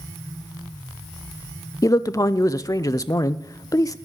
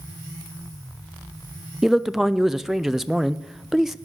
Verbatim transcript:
He looked upon you as a stranger this morning, but he